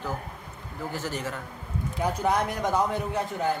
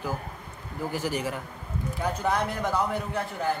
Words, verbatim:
तो जो कैसे देख रहा है, क्या चुराया मैंने, बताओ मेरे को क्या चुराया।